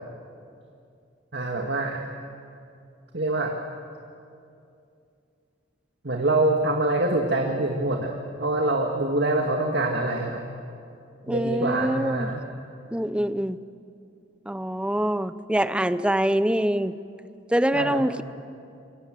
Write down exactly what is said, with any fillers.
แบบอ่าแบบว่าที่เรียกว่าเหมือนเราทำอะไรก็ถูกใจคนอื่นไปหมดอ่ะเพราะว่าเรารู้ได้ว่าเขาต้องการอะไรครับอืจะดีกว่าผมว่ามอืมอืมอืมอ๋ออยากอ่านใจนี่เองจะได้ไม่ต้องใช่คิด